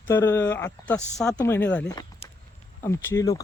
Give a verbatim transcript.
तर आत्ता सात महिने झाले आमची लोक